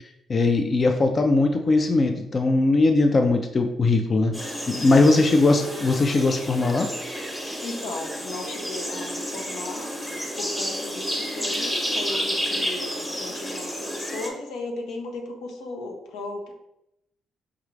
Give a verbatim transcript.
eh, ia faltar muito conhecimento, então não ia adiantar muito ter o currículo, né. Mas você chegou a se você chegou a se formar lá? Então, não cheguei a me formar, porque isso foi um período que não tinha professores, aí eu peguei e mudei para o curso para o